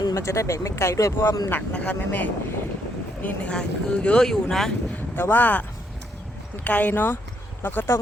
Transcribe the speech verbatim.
มันจะได้แบกไม่ไกลด้วยเพราะว่ามันหนักนะคะแม่แม่นี่นะคะคือเยอะอยู่นะแต่ว่ามันไกลเนาะเราก็ต้อง